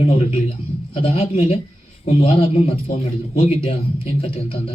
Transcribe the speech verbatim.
ಅವ್ರು ಇರಲಿಲ್ಲ. ಅದಾದಮೇಲೆ ಒಂದು ವಾರ ಆದ್ಮೇಲೆ ಮತ್ತೆ ಫೋನ್ ಮಾಡಿದ್ರು, ಹೋಗಿದ್ಯಾ ಏನು ಕತೆ ಅಂತ ಅಂದ.